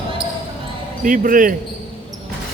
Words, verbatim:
Libre.